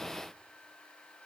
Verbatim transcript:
(no speech)